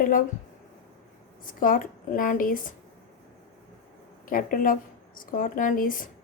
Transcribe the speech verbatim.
capital of Scotland is capital of Scotland is